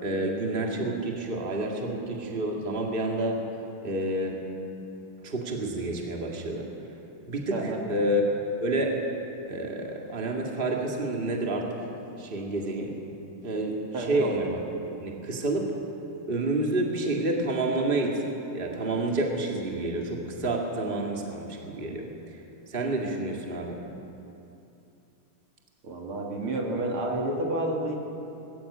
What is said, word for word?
Eee, günler çabuk geçiyor, aylar çabuk geçiyor. Zaman bir anda, eee, çokça hızlı geçmeye başladı. Bir Hı tık, hı. eee, böyle, eee, alamet farikası mıdır nedir artık şeyin, gezegenin, eee, Hı şey hı. olmaya başladı, hani, kısalıp ömrümüzü bir şekilde tamamlamaya it ya, tamamlayacakmışız gibi geliyor. Çok kısa zamanımız kalmış gibi geliyor. Sen ne düşünüyorsun abi? Vallahi bilmiyorum, hemen ahirete bağlamayın.